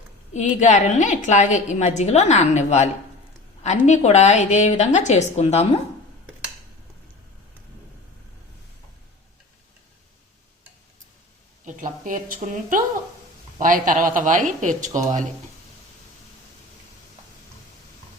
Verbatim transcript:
ఈ గారెల్ని ఇట్లాగే ఈ మజ్జిగలో నాననివ్వాలి. అన్నీ కూడా ఇదే విధంగా చేసుకుందాము. ఇట్లా పేర్చుకుంటూ వాయి తర్వాత వాయి పేర్చుకోవాలి.